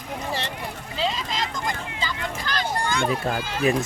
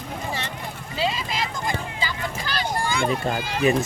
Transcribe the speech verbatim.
บรรยากาศเย็น